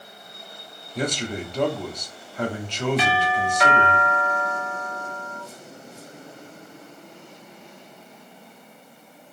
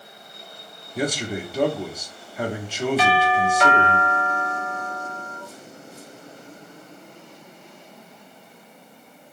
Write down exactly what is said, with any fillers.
Yesterday, Douglas, having chosen to consider him